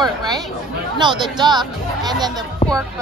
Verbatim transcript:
Right? No, the duck and then the pork.